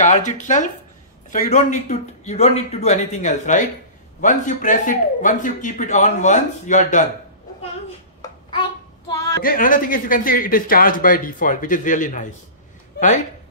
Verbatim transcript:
charge itself. So you don't need to you don't need to do anything else, right? Once you press it, once you keep it on once, you are done. Okay, another thing is you can see it is charged by default, which is really nice, right?